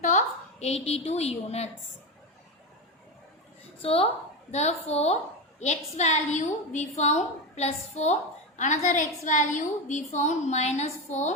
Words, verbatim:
of eighty-two units. So therefore x value we found plus four, another x value we found minus four.